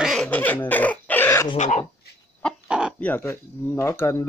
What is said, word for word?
Bây giờ nó cần